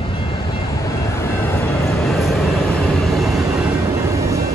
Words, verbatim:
(no speech)